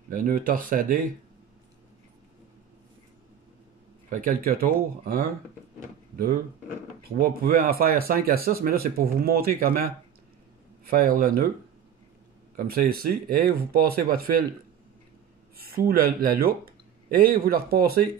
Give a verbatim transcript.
Le nœud torsadé fait quelques tours. un, deux, trois. Vous pouvez en faire cinq à six, mais là, c'est pour vous montrer comment faire le nœud. Comme ça ici. Et vous passez votre fil sous le, la loupe. Et vous le repassez